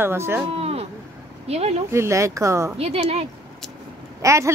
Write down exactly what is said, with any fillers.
बस यार ये वाला ये देना है।